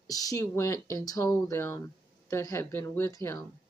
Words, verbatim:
she went and told them that had been with him